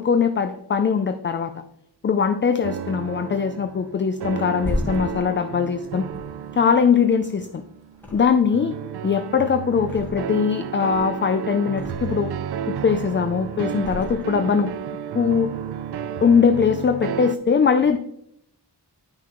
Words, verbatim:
కొనే పని ఉండదు తర్వాత. ఇప్పుడు వంటే చేస్తున్నాము, వంట చేసినప్పుడు ఉప్పు తీస్తాం, కారం తీస్తాం, మసాలా డబ్బాలు తీస్తాం, చాలా ఇంగ్రీడియంట్స్ తీస్తాం. దాన్ని ఎప్పటికప్పుడు ఓకే ప్రతి ఫైవ్ టెన్ మినిట్స్కి ఇప్పుడు ఉప్పు వేసేసాము, ఉప్పు వేసిన తర్వాత ఉప్పు డబ్బాను ఉప్పు ఉండే ప్లేస్లో పెట్టేస్తే మళ్ళీ